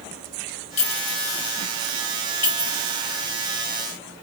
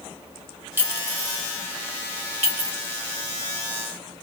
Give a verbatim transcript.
(no speech)